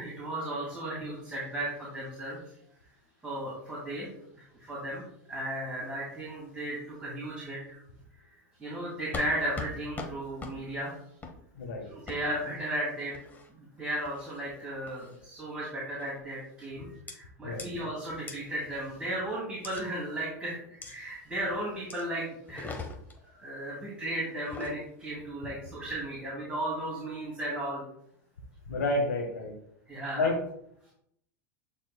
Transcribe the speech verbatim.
It was also a huge setback for themselves, for for they for them, and I think they took a huge hit. You know, they tried everything through media. Right. They are better at that. They are also like uh, so much better at that game, but Right. we also defeated them. Their own people like their own people like uh, betrayed them when it came to like social media with all those memes and all. Right, right, right. Yeah. Like